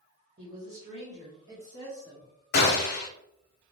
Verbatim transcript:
He was a stranger. It says so.